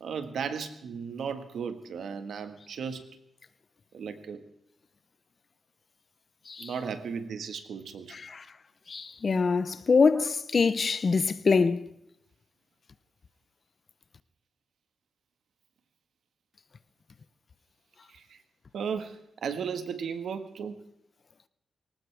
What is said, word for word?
Uh, that is not good, and I'm just like uh, not happy with these schools also. Yeah, sports teach discipline. Uh, as well as the teamwork too.